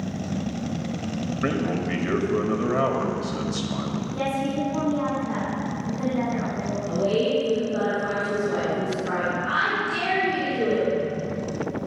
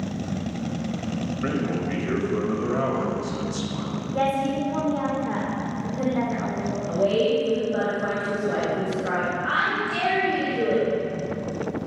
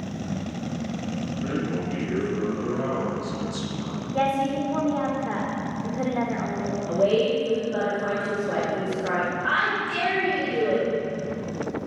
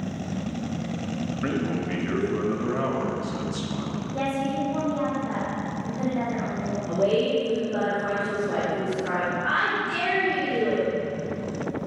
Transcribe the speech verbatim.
Rick won't be here for another hour, said Smile. Yes, you can pour me out of that. Put another on the Away from the unconscious wife who's crying, I dare you to do it!